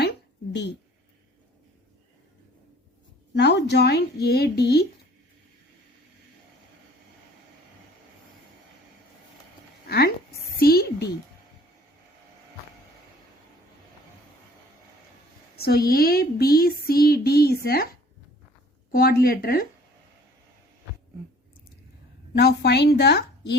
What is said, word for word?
D. Now join A D and C D. So A, B, C, D is a quadrilateral. Now find the